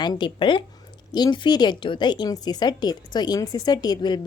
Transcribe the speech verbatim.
mandible inferior to the incisor teeth. So incisor teeth will